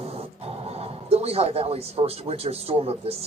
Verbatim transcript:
The Lehigh Valley's first winter storm of the season